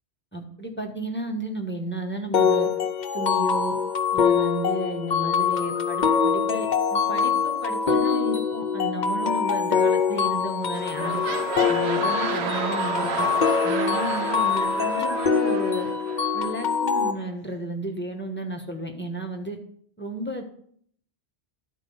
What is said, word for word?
அப்படி பார்த்தீங்கன்னா வந்து, நம்ம என்னதான் நம்மளுக்கு துணியோ, இல்ல வந்து இந்த மாதிரி படி படிப்பு படிப்பு படிச்சுட்டு தான் இருக்கோம். அது நம்மளும் நம்ம அந்த காலத்துல இருந்தவங்க தானே. அது நம்ம எதுவுமே பண்ணாம இருந்திருக்கோம். ஆனாலும் வந்து நம்மளுக்கு கொஞ்சமாவது ஒரு ரிலாக்ஸிங்ன்றது வந்து வேணும்னு தான் நான் சொல்வேன். ஏன்னா வந்து ரொம்ப